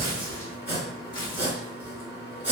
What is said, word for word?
(no speech)